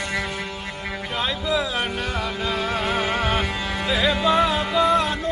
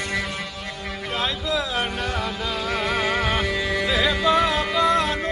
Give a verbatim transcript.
Jai Bana,